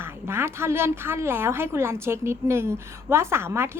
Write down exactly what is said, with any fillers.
นะถ้าเลื่อนขั้นแล้วให้คุณรันเช็คนิดนึงว่าสามารถที่